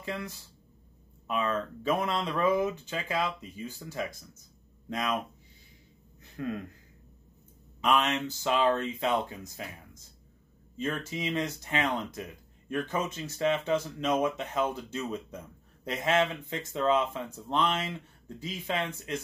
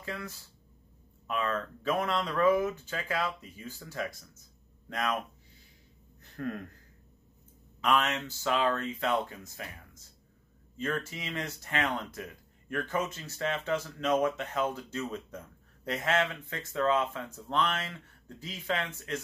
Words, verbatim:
Falcons are going on the road to check out the Houston Texans. Now, hmm, I'm sorry, Falcons fans. Your team is talented. Your coaching staff doesn't know what the hell to do with them. They haven't fixed their offensive line. The defense is